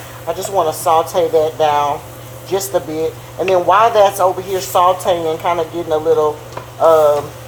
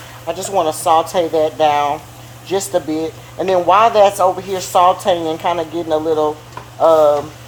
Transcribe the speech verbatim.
I just want to saute that down just a bit. And then while that's over here sauteing and kind of getting a little um,